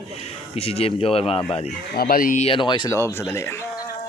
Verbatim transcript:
P C G M Joel mga buddy. Mga buddy, ano kayo sa loob? Sadali.